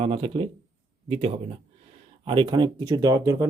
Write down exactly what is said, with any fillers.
না থাকলে দিতে হবে না। আর এখানে কিছু দেওয়ার দরকার